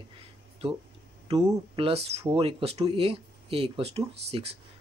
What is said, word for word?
तो two plus four equals to A, A equals to six.